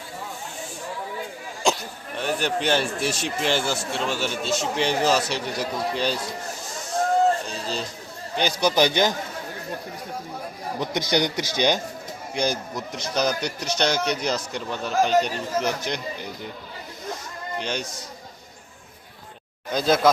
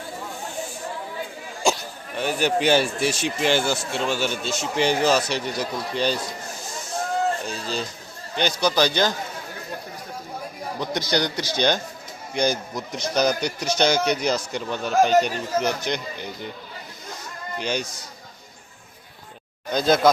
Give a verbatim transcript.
এই যে পেঁয়াজ, দেশি পেঁয়াজ আজকের বাজারে দেশি পেঁয়াজও আছে। এই যে দেখুন পেঁয়াজ, এই যে পেঁয়াজ কত আছে? বত্রিশ টাকা তেত্রিশ টাকা পেঁয়াজ, বত্রিশ টাকা তেত্রিশ টাকা কেজি আজকের বাজারে পাইকারি বিক্রি হচ্ছে। এই যে পেঁয়াজ, এই যে